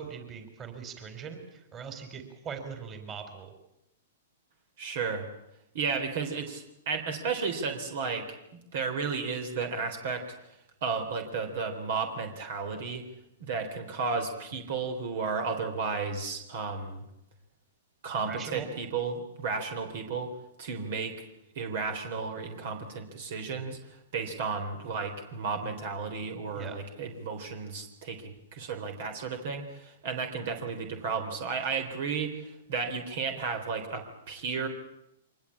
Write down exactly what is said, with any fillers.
need to be incredibly stringent, or else you get quite literally mob rule. Sure. Yeah, because it's, and especially since like there really is that aspect of like the the mob mentality that can cause people who are otherwise um, competent rational. people, rational people, to make irrational or incompetent decisions based on like mob mentality or yeah. like emotions taking sort of like that sort of thing. And that can definitely lead to problems. So I, I agree that you can't have like a peer